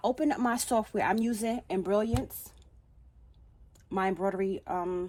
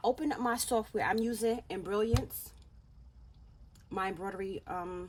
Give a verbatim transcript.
open up my software. I'm using Embrilliance, my embroidery um,